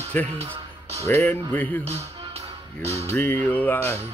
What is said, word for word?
test, when will you realize